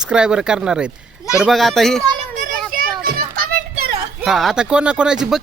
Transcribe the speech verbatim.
Subscriber करणार आहेत. तर बघा आता ही हा आता कोणा कोणाची बघ